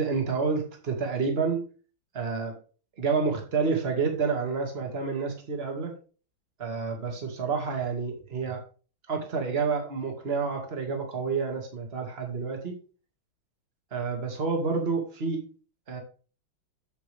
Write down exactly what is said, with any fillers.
أنت قُلت تقريبًا آآ إجابة مختلفة جدًا عن اللي أنا سمعتها من ناس كتير قبلك، آآ بس بصراحة يعني هي أكتر إجابة مقنعة، أكتر إجابة قوية أنا سمعتها لحد دلوقتي. آآ بس هو برضه في